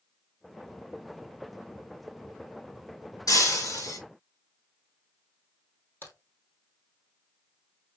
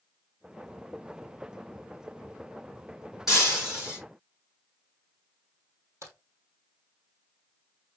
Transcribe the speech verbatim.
(no speech)